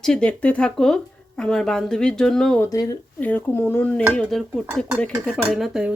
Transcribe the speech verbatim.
দেখতে থাকো। আমার বান্ধবীর জন্য ওদের এরকম উনুন নেই, ওদের করতে করে খেতে পারে না, তাই